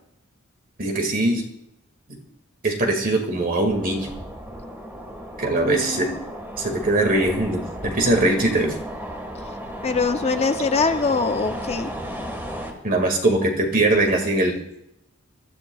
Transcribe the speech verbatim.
Dice que sí, es parecido como a un niño, que a la vez se, se te queda riendo, te empieza a reír si te ve. ¿Pero suele hacer algo o qué? Nada más como que te pierden así en el,